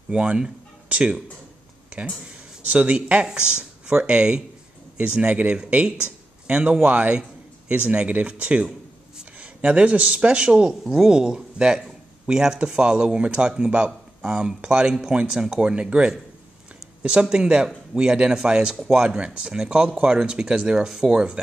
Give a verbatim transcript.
one, two. Okay? So the x for A is negative eight, and the y is negative two. Now there's a special rule that we have to follow when we're talking about um, plotting points on a coordinate grid. There's something that we identify as quadrants, and they're called quadrants because there are four of them.